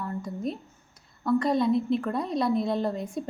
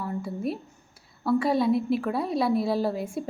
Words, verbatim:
బాగుంటుంది. వంకాయలన్నింటినీ కూడా ఇలా నీళ్ళల్లో వేసి